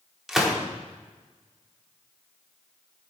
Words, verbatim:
(no speech)